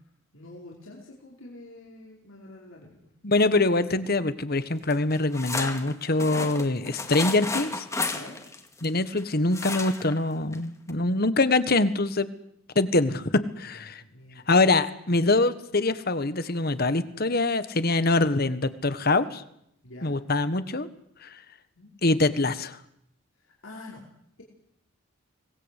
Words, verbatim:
no hubo chance con que me, me agarrara la película. Bueno, pero igual te entiendo, porque por ejemplo a mí me recomendaban mucho eh, Stranger Things de Netflix y nunca me gustó, no, no- nunca enganché, entonces te entiendo. Ahora, mis dos series favoritas, así como de toda la historia, serían en orden Doctor House, me ¿Ya? gustaba mucho, y Ted Lasso. Ah, no.